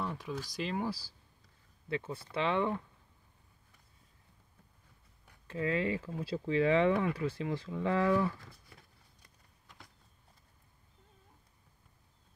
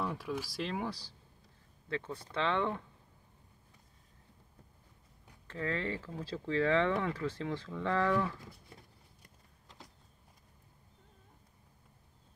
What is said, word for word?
Introducimos de costado. Ok, con mucho cuidado. Introducimos un lado.